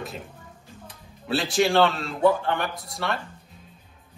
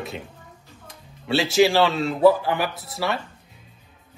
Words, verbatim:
Okay. I'll let you in on what I'm up to tonight.